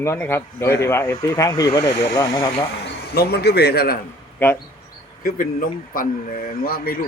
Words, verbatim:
นั่นนะครับโดยที่ว่าเอฟซีทั้งพี่บ่ได้เดือดร้อนนะครับเนาะนมมันก็เวทอะไรก็คือเป็นนมปั่นว่าไม่รู้